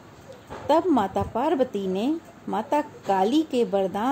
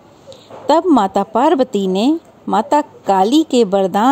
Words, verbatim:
तब माता पार्वती ने माता काली के वरदान